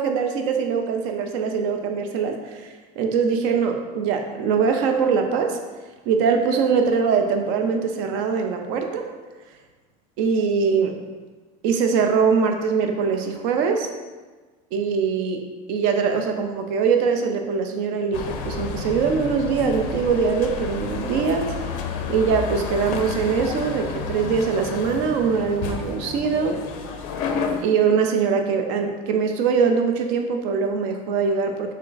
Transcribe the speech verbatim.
agendar citas y luego cancelárselas y luego cambiárselas. Entonces dije, no, ya, lo voy a dejar por la paz. Literal puse un letrero de temporalmente cerrado en la puerta y, y se cerró martes, miércoles y jueves. Y, y ya, o sea, como que hoy otra vez hablé con la señora y le dije, pues aunque se ayuden unos días, no te digo diario, pero unos días. Y ya pues quedamos en eso, de que tres días a la semana, un horario más reducido. Y una señora que, que me estuvo ayudando mucho tiempo, pero luego me dejó de ayudar porque